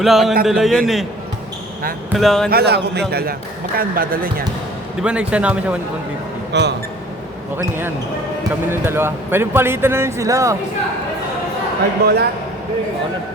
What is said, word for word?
Wala kang dala yan eh. Ha? Wala kang dala. Kala ko may dala. Magkaan ba dala niya? Di ba nag-send namin siya one fifty? Oo. Okay na yan. Kami ng dalawa. Pwede palitan na rin sila. Nagbola?